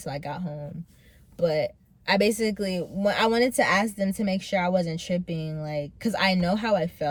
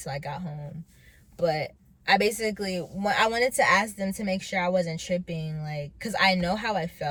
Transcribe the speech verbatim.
I got home. But I basically, I wanted to ask them to make sure I wasn't tripping, like, because I know how I felt.